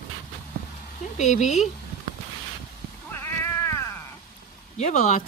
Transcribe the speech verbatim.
Hey, baby. You have a lot